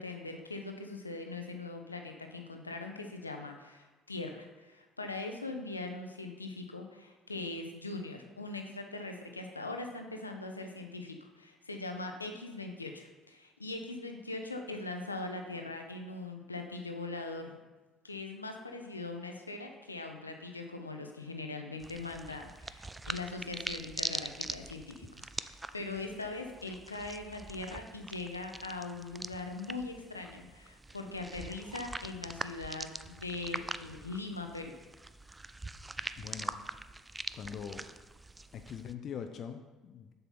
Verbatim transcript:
entender qué es lo que sucede en ese nuevo planeta que encontraron que se llama Tierra. Para eso enviaron un científico que es Junior, un extraterrestre que hasta ahora está empezando a ser científico. Se llama equis veintiocho. Y equis veintiocho es lanzado a la Tierra en un platillo volador que es más parecido a una esfera que a un platillo como los que generalmente manda la Asociación Intergaláctica Científica. Pero esta vez él cae en la Tierra y llega a un lugar muy extraño, porque aterriza en la ciudad de Lima, Perú. Bueno, cuando equis veintiocho